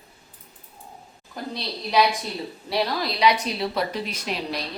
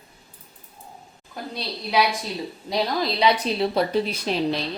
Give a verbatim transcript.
కొన్ని ఇలాచీలు, నేను ఇలాచీలు పట్టు తీసినవి ఉన్నాయి,